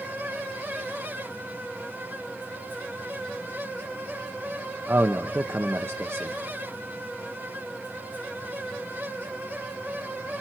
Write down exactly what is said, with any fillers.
Oh no, he'll come in that space soon.